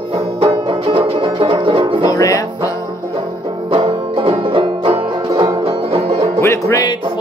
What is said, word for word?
forever with a grateful